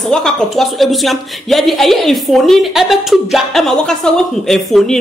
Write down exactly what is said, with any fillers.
waka kotwa so ebusuam ye de eye efonin ebe to dwa e ma waka sa wahu efonin